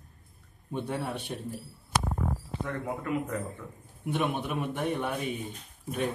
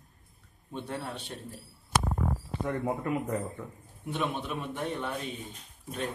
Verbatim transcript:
ముద్దాయిని అరెస్ట్ చేయడం జరిగింది. సార్ మొదటి ముద్దాయి ఎవరు? ఇందులో మొదటి ముద్దాయి లారీ డ్రైవర్.